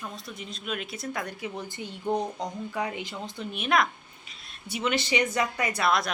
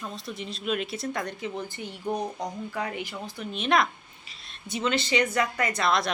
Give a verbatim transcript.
সমস্ত জিনিসগুলো রেখেছেন তাদেরকে বলছে ইগো, অহংকার এই সমস্ত নিয়ে না জীবনের শেষ যাত্রায় যাওয়া যাবে